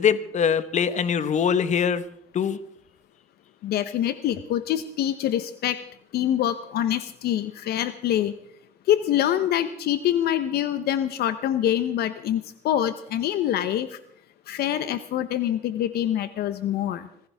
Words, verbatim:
they uh, play any role here too? Definitely, coaches teach respect, teamwork, honesty, fair play. Kids learn that cheating might give them short term gain, but in sports and in life, fair effort and integrity matters more.